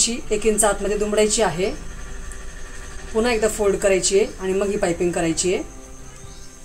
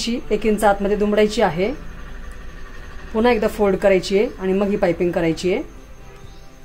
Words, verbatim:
एक इंच आतमध्ये दुमडायची आहे, पुन्हा एकदा फोल्ड करायची आहे आणि मग ही पाइपिंग करायची आहे।